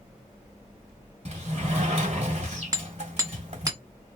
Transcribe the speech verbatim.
(no speech)